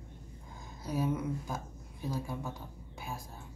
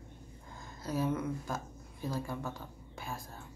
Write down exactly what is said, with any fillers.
I think I'm about, I feel like I'm about to pass out.